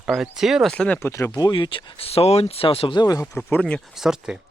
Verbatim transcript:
Ці рослини потребують сонця, особливо його пурпурні сорти.